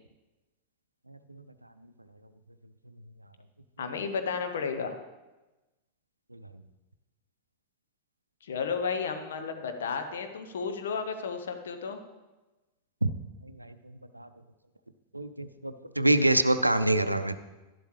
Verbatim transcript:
हमें ही बताना पड़ेगा। चलो भाई, हम मतलब बताते हैं, तुम सोच लो अगर सोच सकते हो तो। भी केस वो करा दिया था।